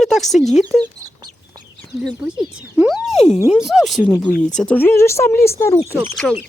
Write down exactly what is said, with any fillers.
Так сидіти. Не боїться? Ні, він зовсім не боїться, тож він же сам ліз на руки. Все, пішов.